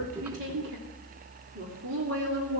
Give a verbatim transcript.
to be taken care of. You'll fool away a little